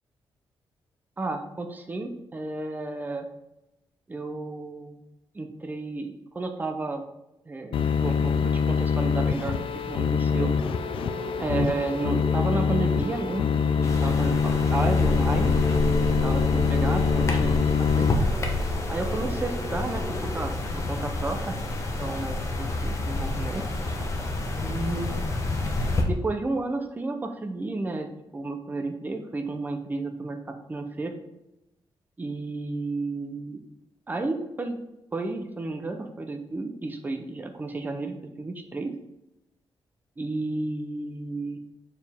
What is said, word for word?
Ah, conto sim. É, eu entrei. Quando eu estava. Vou, vou te contextualizar melhor o que que aconteceu. É, não, tava na pandemia, né? Tava na faculdade online, tava desempregado, não tinha o que fazer. Aí eu comecei a estudar, né? Por conta, por conta própria, então, né? Curso de desenvolvimento. E depois de um ano, sim, eu consegui, né? Tipo, o meu primeiro emprego foi numa empresa do mercado financeiro. E aí foi, foi, se eu não me engano, foi dois mil, isso foi, já comecei em janeiro de dois mil e vinte e três. E vinte e três. E